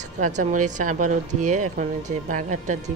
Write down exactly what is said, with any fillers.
কাঁচামরিচ আবারও দিয়ে এখন যে বাগারটা